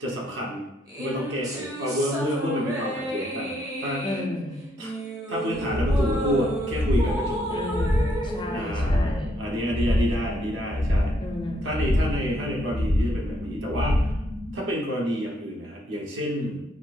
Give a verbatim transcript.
จะสำคัญเมื่อต้องแก้ไขเมื่อเมื่อเมื่อมันมีความขัดแย้งกันถ้าถ้าพื้นฐานแล้วมันถูกพูดแค่คุยกันก็จบนะอันนี้อันนี้อันนี้ได้อันนี้ได้ใช่ถ้าในถ้าในถ้าในกรณีนี้จะเป็นแบบนี้แต่ว่าถ้าเป็นกรณีอย่างอื่นนะครับอย่างเช่น